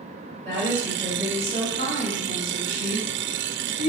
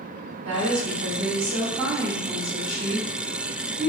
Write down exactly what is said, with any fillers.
That is because it is so fine, answered she.